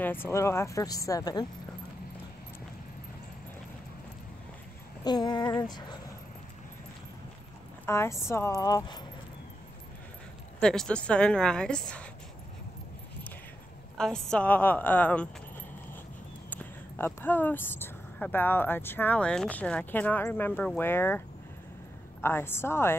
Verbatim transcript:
It's a little after seven. And I saw, there's the sunrise. I saw um, a post about a challenge, and I cannot remember where I saw it.